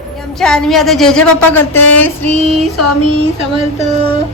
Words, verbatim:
आमच्या अन्वी आता जय जय बाप्पा करते. श्री स्वामी समर्थ.